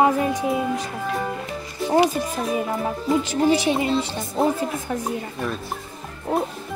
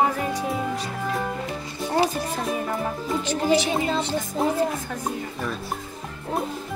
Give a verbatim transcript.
Bazen çevirmişler. on sekiz Haziran bak. Bu, bunu çevirmişler. on sekiz Haziran. Evet. O